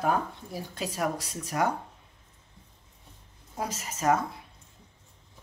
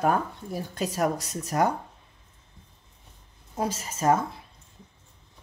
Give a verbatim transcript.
البطه اللي نقيتها وغسلتها ومسحتها